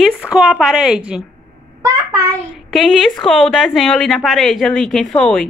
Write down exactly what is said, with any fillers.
Riscou a parede? Papai. Quem riscou o desenho ali na parede, ali? Quem foi?